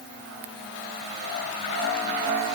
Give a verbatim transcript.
(no speech)